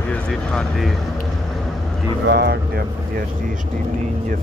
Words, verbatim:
Hier sieht man die, die Wagen, der, der, die Linie